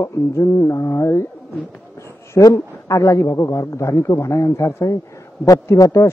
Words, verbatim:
जुन स्वयं आगलागी भएको घर धनीको भनाइ अनुसार चाहिँ बत्तीबाट